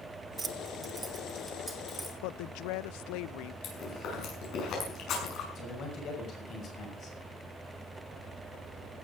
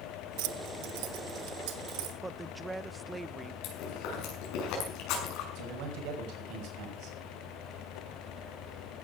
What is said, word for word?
But the dread of slavery. So they went together to peace camps.